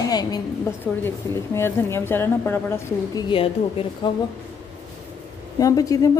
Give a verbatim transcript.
I mean बस थोड़ी देर के लिए। मेरा धनिया बेचारा ना बड़ा बड़ा सूख ही गया, धो के रखा हुआ। यहाँ पे चीज़ें